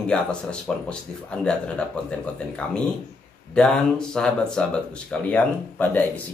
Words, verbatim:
hingga atas respon positif Anda terhadap konten-konten kami. Dan sahabat-sahabatku sekalian, pada edisi